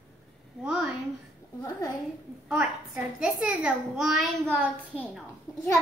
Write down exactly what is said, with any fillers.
Wine? What? Alright, so this is a wine volcano.